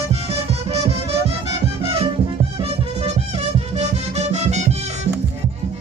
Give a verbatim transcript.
(no speech)